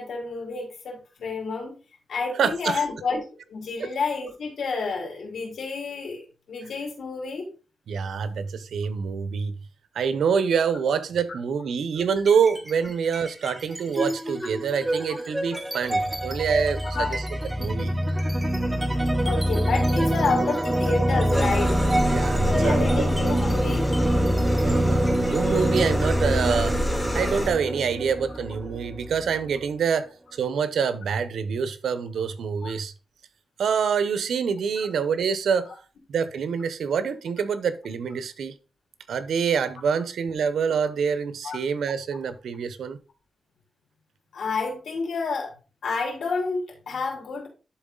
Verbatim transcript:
That movie except Premam. I think I have watched Jilla. Is it uh, Vijay Vijay's movie? Yeah, that's the same movie. I know you have watched that movie. Even though when we are starting to watch together, I think it will be fun. Only I have suggested that movie. Okay, but these are out of the theaters, right? Yeah, So these you are have out any of new movie? new movie. I'm not. Uh, I don't have any idea about the new movie because I'm getting the so much uh, bad reviews from those movies. Uh, you see, Nidhi, nowadays uh, the film industry. What do you think about that film industry? Are they advanced in level or they are in same as in the previous one? I think uh, I don't have good